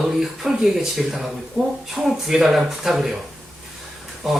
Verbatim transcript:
우리 흡혈귀에게 지배를 당하고 있고 형을 구해달라는 부탁을 해요. 어,